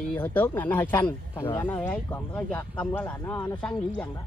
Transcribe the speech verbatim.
Thì hồi trước là nó hơi xanh, thành ra nó ấy, còn cái công đó là nó nó sáng dữ dần đó.